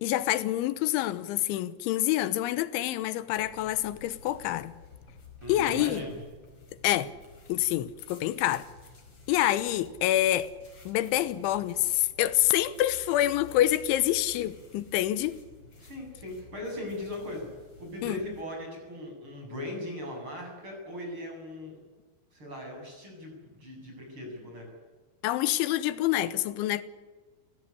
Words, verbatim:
E já faz muitos anos, assim, quinze anos. Eu ainda tenho, mas eu parei a coleção porque ficou caro. E aí... É, sim, ficou bem caro. E aí, é, bebê reborn eu, sempre foi uma coisa que existiu, entende? Sim, sim. Mas assim, me diz uma coisa. O bebê hum. reborn é tipo um, um branding, é uma marca? Ou ele é um, sei lá, é um estilo de, de, de brinquedo, de boneco? É um estilo de boneca. São bonecos